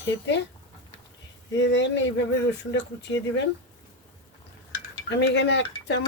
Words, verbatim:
খেতে দিয়ে দেবেন। এইভাবে রসুনটা কুচিয়ে দেবেন। আমি এখানে এক চামচ